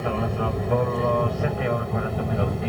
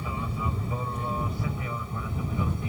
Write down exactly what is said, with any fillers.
Los sitios para subir los